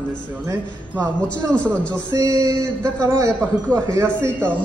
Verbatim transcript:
ですよね。まあもちろんその女性だからやっぱ服は増えやすいとは思